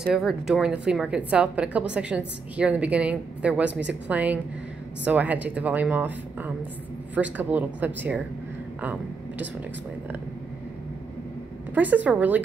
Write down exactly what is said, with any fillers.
over during the flea market itself, but a couple sections here in the beginning there was music playing, so I had to take the volume off. Um, first couple little clips here, um, I just wanted to explain that. The prices were really